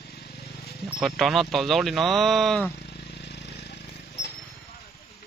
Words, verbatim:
Khó cho nó tỏ dấu đi nó.